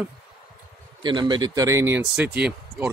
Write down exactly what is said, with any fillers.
in a Mediterranean city or